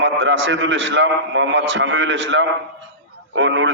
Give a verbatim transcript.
Mohammad Rashedul Islam, Mohammad Shamiul ইসলাম ও নূর